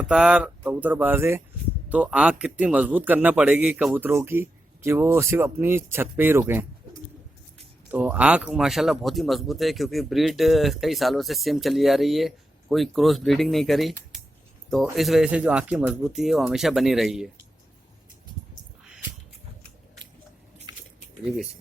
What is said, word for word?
लगातार कबूतरबाज है तो आँख कितनी मजबूत करना पड़ेगी कबूतरों की कि वो सिर्फ अपनी छत पे ही रुकें। तो आँख माशाल्लाह बहुत ही मजबूत है क्योंकि ब्रीड कई सालों से सेम चली आ रही है, कोई क्रॉस ब्रीडिंग नहीं करी, तो इस वजह से जो आँख की मजबूती है वो हमेशा बनी रही है।